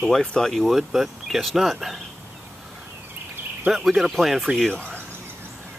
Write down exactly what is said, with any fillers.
The wife thought you would, but guess not. But we got a plan for you.